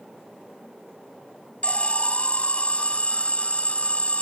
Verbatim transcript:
(no speech)